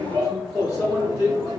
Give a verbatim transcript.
So someone did